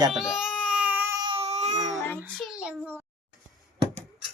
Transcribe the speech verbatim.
చేస్తాడు